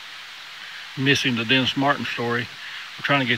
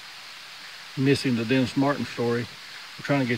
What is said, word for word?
missing the Dennis Martin story. We're trying to get